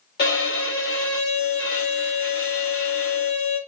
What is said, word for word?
(no speech)